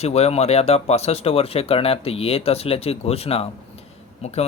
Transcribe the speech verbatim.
ची वयोमर्यादा पासष्ट वर्षे करण्यात येत असल्याची घोषणा मुख्यमंत्री